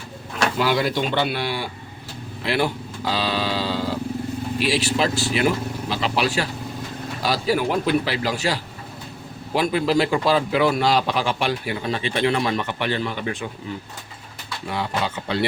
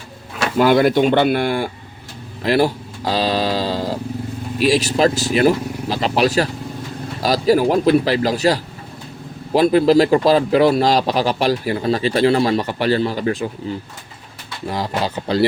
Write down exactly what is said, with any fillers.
mga ganitong brand na ayan o, uh, E X parts, yan o, makapal siya. At yan o, one point five lang siya, one point five microfarad, pero napakakapal. Yan, nakita nyo naman, makapal yan mga kabirso. hmm. Napakakapal niya.